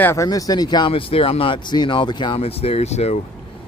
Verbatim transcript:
Yeah, if I missed any comments there, I'm not seeing all the comments there, so